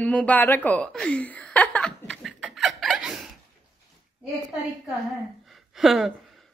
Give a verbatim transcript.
मुबारक हो। एक तारीख का है। हाँ।